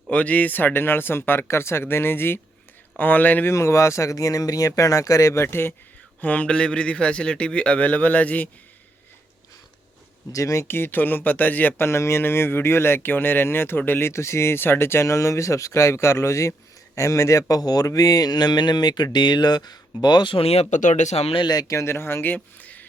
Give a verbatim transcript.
ਉਹ ਜੀ ਸਾਡੇ ਨਾਲ ਸੰਪਰਕ ਕਰ ਸਕਦੇ ਨੇ ਜੀ। ਔਨਲਾਈਨ ਵੀ ਮੰਗਵਾ ਸਕਦੀਆਂ ਨੇ ਮੇਰੀਆਂ ਭੈਣਾਂ ਘਰੇ ਬੈਠੇ। ਹੋਮ ਡਿਲੀਵਰੀ ਦੀ ਫੈਸਿਲਿਟੀ ਵੀ ਅਵੇਲੇਬਲ ਹੈ ਜੀ। ਜਿਵੇਂ ਕਿ ਤੁਹਾਨੂੰ ਪਤਾ ਜੀ ਆਪਾਂ ਨਵੀਆਂ ਨਵੀਆਂ ਵੀਡੀਓ ਲੈ ਕੇ ਆਉਂਦੇ ਰਹਿੰਦੇ ਹਾਂ ਤੁਹਾਡੇ ਲਈ। ਤੁਸੀਂ ਸਾਡੇ ਚੈਨਲ ਨੂੰ ਵੀ ਸਬਸਕ੍ਰਾਈਬ ਕਰ ਲਓ ਜੀ। ਐਵੇਂ ਦੇ ਆਪਾਂ ਹੋਰ ਵੀ ਨਵੇਂ ਨਵੇਂ ਇੱਕ ਡੀਲ ਬਹੁਤ ਸੋਹਣੀਆਂ ਆਪਾਂ ਤੁਹਾਡੇ ਸਾਹਮਣੇ ਲੈ ਕੇ ਆਉਂਦੇ ਰਹਾਂਗੇ।